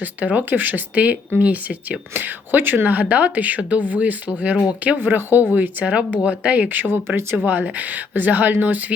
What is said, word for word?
шести років, шести місяців. Хочу нагадати, що до вислуги років враховується робота, якщо ви працювали в загальноосвітньому